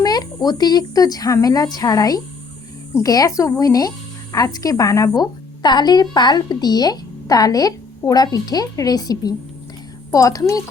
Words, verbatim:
অতিরিক্ত ঝামেলা ছাড়াই গ্যাস ওভেনে আজকে বানাবো তালের পাল্প দিয়ে তালের পোড়া পিঠে রেসিপি। প্রথমেই